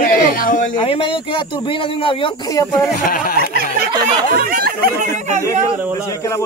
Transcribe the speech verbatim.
A mí me dijo que era turbina de un avión que iba a poder.